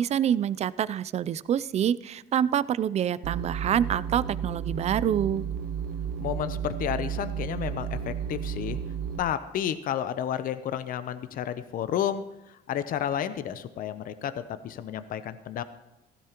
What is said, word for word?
bisa nih mencatat hasil diskusi tanpa perlu biaya tambahan atau teknologi baru. Momen seperti arisan kayaknya memang efektif sih. Tapi kalau ada warga yang kurang nyaman bicara di forum, ada cara lain tidak supaya mereka tetap bisa menyampaikan pendapat?